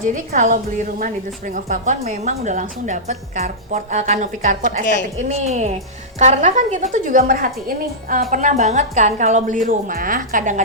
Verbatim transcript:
Jadi kalau beli rumah di The Spring of Pakuan memang udah langsung dapet carport, uh, kanopi carport okay. estetik ini. Karena kan kita tuh juga merhatiin nih, uh, pernah banget kan kalau beli rumah kadang-kadang